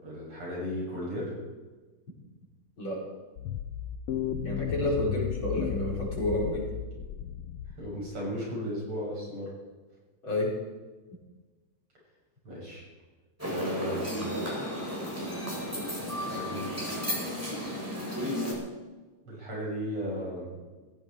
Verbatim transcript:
الحاجة دي كولدير؟ لا. يعني اكيد لو قلت لي مش هقول لك ان انا فاتورة وكده. ما بنستعملوش كل أسبوع بس مرة. اي. ماشي. الحاجة دي